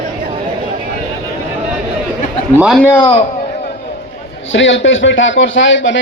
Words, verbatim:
માન્ય શ્રી અલ્પેશભાઈ ઠાકોર સાહેબ અને